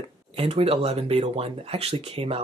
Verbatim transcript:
Android eleven Beta one actually came out